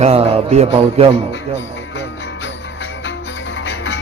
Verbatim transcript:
Grabe ang jam.